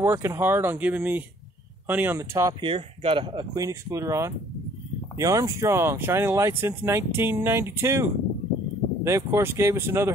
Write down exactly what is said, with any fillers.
Working hard on giving me honey on the top here. Got a, a queen excluder on. The Armstrong, shining light since nineteen ninety-two. They, of course, gave us another